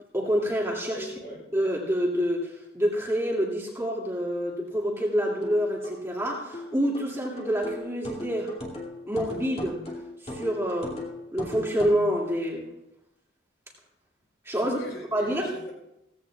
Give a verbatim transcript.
au contraire, à chercher de, de, de, de créer le discorde, de, de provoquer de la douleur, et cetera. Ou tout simplement de la curiosité morbide sur euh, le fonctionnement des choses, on va dire.